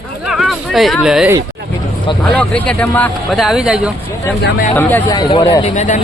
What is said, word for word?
એટલે એ હાલો ક્રિકેટ રમવા બધા આવી જાયજો, કેમ કે અમે આવી ગયા છીએ મેદાન.